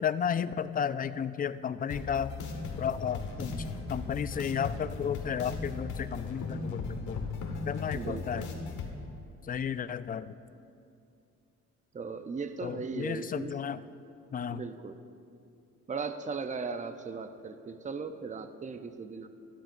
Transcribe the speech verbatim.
करना ही पड़ता है भाई, क्योंकि अब कंपनी का कंपनी से ही आपका ग्रोथ है, आपके ग्रोथ से कंपनी का ग्रोथ है, तो करना ही पड़ता है, सही रहता है। तो ये तो तो है ही है। ये सब जो है। हाँ। बिल्कुल। बड़ा अच्छा लगा यार आपसे बात करके, चलो फिर आते हैं किसी दिन।